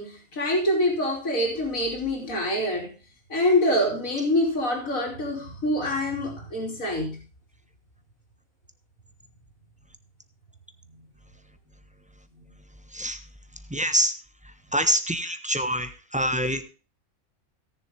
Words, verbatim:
Trying to be perfect made me tired and uh, made me forget who I am inside. Yes, I steal joy. I